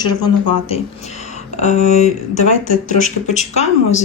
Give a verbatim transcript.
червонуватий. Давайте трошки почекаємо.